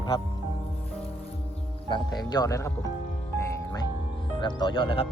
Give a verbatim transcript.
ครับกำลังแทงยอดเลยนะครับผมเห็นไหมเริ่มต่อยอดแล้วครับ